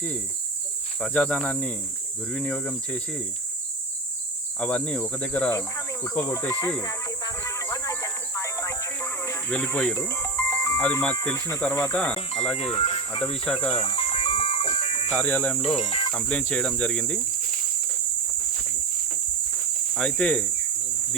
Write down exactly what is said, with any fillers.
పెట్టి ప్రజాధనాన్ని దుర్వినియోగం చేసి అవన్నీ ఒక దగ్గర కుప్పగొట్టేసి వెళ్ళిపోయారు. అది మాకు తెలిసిన తర్వాత అలాగే అటవీ శాఖ కార్యాలయంలో కంప్లైంట్ చేయడం జరిగింది. అయితే